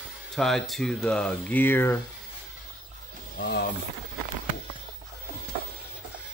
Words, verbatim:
tied to the gear. Um,